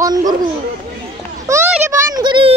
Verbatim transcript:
Pohon guru. Oh, ada pohon guru.